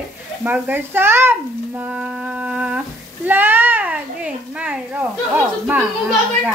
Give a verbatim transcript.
magkasama laging mayroong umaga.